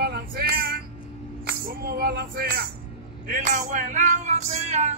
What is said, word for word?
Balancean, como balancea, el agua en la batea.